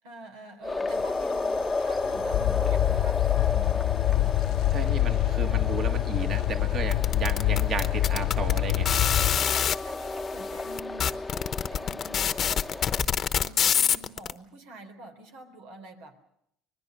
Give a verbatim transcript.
เออ ๆ เออ ใช่พี่ มัน คือมันดูแล้วมันอีนะ แต่มันก็ยัง ยัง ยังอยากติดตามต่อ อะไรเงี้ย ของผู้ชายหรือเปล่าที่ชอบดูอะไรแบบ